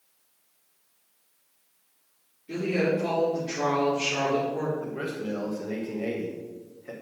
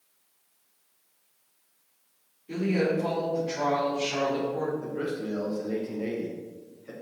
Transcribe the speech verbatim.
Julia called the trial of Charlotte Corday of the Grist Mills in eighteen eighty.